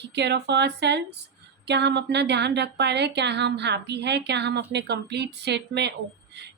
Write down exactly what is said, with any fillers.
care of ourselves, क्या हम अपना ध्यान रख पा रहे हैं, क्या हम हैप्पी है, क्या हम अपने कंप्लीट स्टेट में